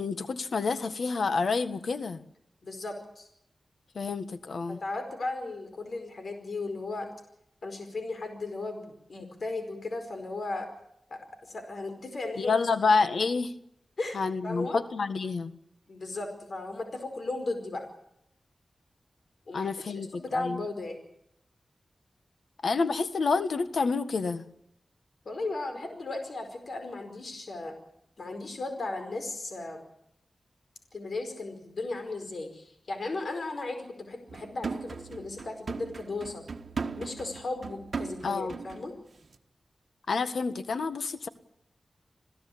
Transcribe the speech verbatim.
انت كنتش في مدرسة فيها قرايب وكده؟ بالظبط. فهمتك اه. فتعودت بقى لكل الحاجات دي، واللي هو كانوا شايفيني حد اللي هو مجتهد وكده، فاللي هو س- هنتفق ان احنا يلا نسكت. بقى ايه، هن- هنحط فاهمة. عليها. بالظبط، فهم اتفقوا كلهم ضدي بقى، وما انا حبيتش الاسلوب فهمتك بتاعهم ايوه. برضه يعني. انا بحس اللي هو انتوا ليه بتعملوا كده؟ والله بقى لحد دلوقتي على فكرة انا ما عنديش ما عنديش رد على الناس. في المدارس كانت الدنيا عامله ازاي؟ يعني انا انا انا عادي كنت بحب بحب على فكره فتره المدرسه بتاعتي جدا كدراسه، مش كصحاب وكذكريات، اه فاهمه. انا فهمتك. انا بصي بصراحة